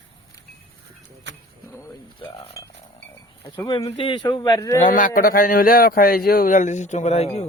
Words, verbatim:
ସବୁ ଏମିତି ସବୁ ବାରିରେ ମାଙ୍କଡ ଖାଇନି ବୋଲି ଖାଇଯିବ ଜଲ୍ଦି ସିଷ୍ଟମ କରା ହେଇକି।